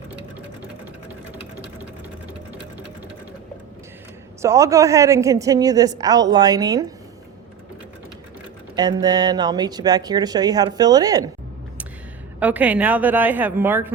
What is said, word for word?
So I'll go ahead and continue this outlining, and then I'll meet you back here to show you how to fill it in. Okay, now that I have marked